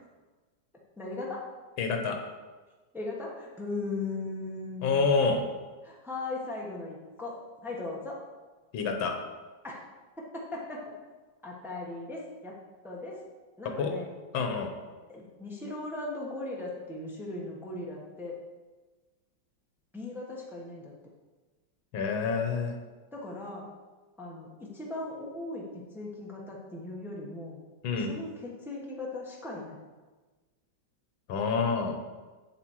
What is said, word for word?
何型？ A 型。A 型。ブーン。おー、はい、最後の一個。はい、どうぞ。B 型。当たりです。やっとです。なんあ、ぼ、かね、うんうん。西ローランドゴリラっていう種類のゴリラって B 型しかいないんだって。ええだから、あの、一番多い血液型っていうよりも、ー、うん。その血液型しかいない。ああ。